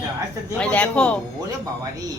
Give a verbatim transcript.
দেখো ওরে বাবা রে